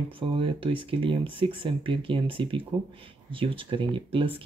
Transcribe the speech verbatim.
For है, तो इसके लिए हम सिक्स एम्पियर की एमसीबी को यूज करेंगे। प्लस